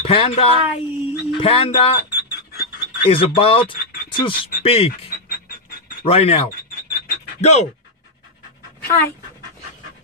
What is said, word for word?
Panda, Hi. Panda is about to speak right now. Go. Hi.